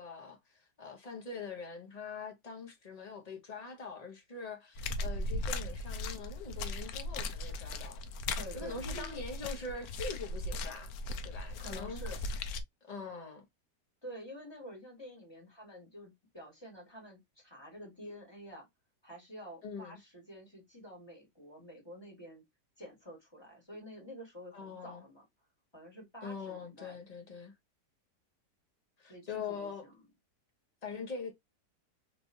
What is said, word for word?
呃呃犯罪的人他当时没有被抓到，而是呃这电影上映了那么多年之后才被抓到。有可能是当年就是技术不行吧，对吧？可能是，嗯，对，因为那会儿像电影里面他们就表现的，他们查这个 D N A 啊，还是要花时间去寄到美国，嗯、美国那边检测出来，所以那那个时候很早了嘛，哦、好像是八十年代。对对对。就反正这个